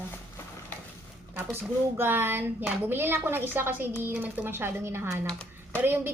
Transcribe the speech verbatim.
Tapos glue gun. Yan, bumili lang ako ng isa kasi hindi naman ito masyadong hinahanap. Pero yung